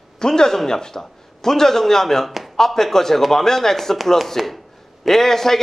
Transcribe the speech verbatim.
분자 정리합시다. 분자 정리하면 앞에 거 제곱하면 x 플러스 일. 얘 세 개